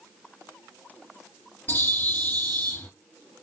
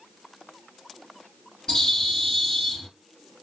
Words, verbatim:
(no speech)